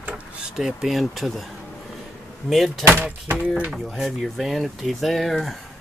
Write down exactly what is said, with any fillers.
Step into the mid tack here. You'll have your vanity there.